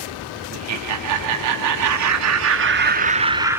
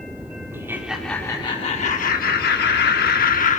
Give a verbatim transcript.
(no speech)